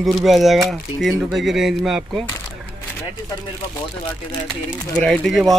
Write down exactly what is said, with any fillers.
तंदूर भी आ जाएगा तीन रुपए की रेंज में आपको। वैरायटी सर मेरे पास बहुत वैरायटी की बात